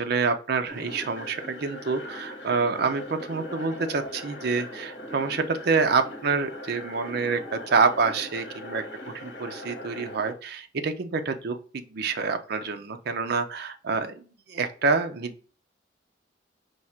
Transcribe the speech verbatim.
আসলে আপনার এই সমস্যাটা কিন্তু আ আমি প্রথমত বলতে চাচ্ছি যে, সমস্যাটাতে আপনার যে মনের একটা চাপ আসে কিংবা একটা কঠিন পরিস্থিতি তৈরি হয়, এটা কিন্তু একটা যৌক্তিক বিষয় আপনার জন্য। কেননা আ একটা নি